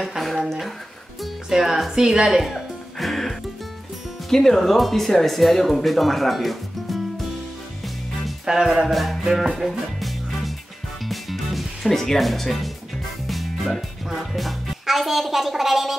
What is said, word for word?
Es tan grande. Seba, sí, dale. ¿Quién de los dos dice el abecedario completo más rápido? Pará, pará, pará. Pero no me pregunto. Yo ni siquiera me lo sé. Vale. Bueno, fija. A, B, C, D, F, G, H, I, J, K, L, M,